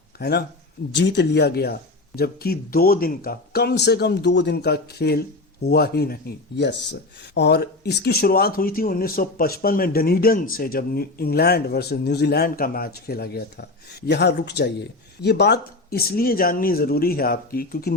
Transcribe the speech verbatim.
है ना, जीत लिया गया, जबकि दो दिन का, कम से कम दो दिन का खेल हुआ ही नहीं। यस, और इसकी शुरुआत हुई थी उन्नीस सौ पचपन में डनीडन से, जब इंग्लैंड वर्सेस न्यूजीलैंड का मैच खेला गया था। यहां रुक जाइए, ये बात इसलिए जाननी जरूरी है आपकी क्योंकि